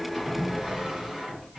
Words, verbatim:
(no speech)